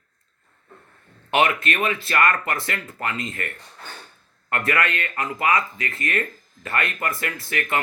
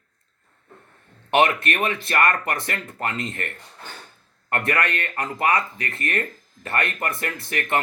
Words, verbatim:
और केवल चार परसेंट पानी है। अब जरा ये अनुपात देखिए, ढाई परसेंट से कम